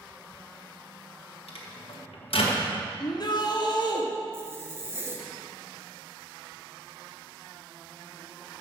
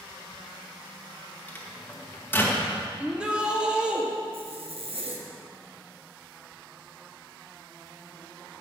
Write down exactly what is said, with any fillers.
(no speech)